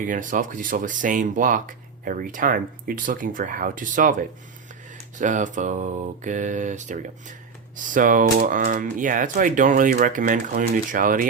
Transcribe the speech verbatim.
you're going to solve because you solve the same block every time. You're just looking for how to solve it. So focus, there we go. So um, yeah, that's why I don't really recommend color neutrality.